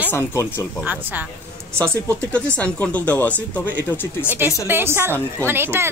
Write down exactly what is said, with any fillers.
সান control powder. আচ্ছা, সাসির প্রত্যেকটাতে সান control দেওয়া আছে, তবে এটা হচ্ছে একটু স্পেশাল সান কন্ট্রোল।